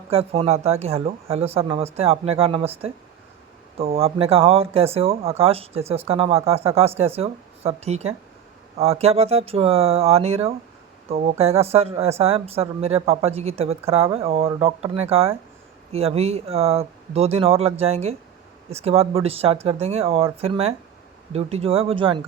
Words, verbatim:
आपका फ़ोन आता है कि हेलो हेलो सर नमस्ते, आपने कहा नमस्ते, तो आपने कहा और कैसे हो आकाश, जैसे उसका नाम आकाश, आकाश कैसे हो सर, ठीक है, आ, क्या बात है आप आ नहीं रहे हो, तो वो कहेगा सर ऐसा है सर मेरे पापा जी की तबीयत ख़राब है और डॉक्टर ने कहा है कि अभी आ, दो दिन और लग जाएंगे, इसके बाद वो डिस्चार्ज कर देंगे और फिर मैं ड्यूटी जो है वो ज्वाइन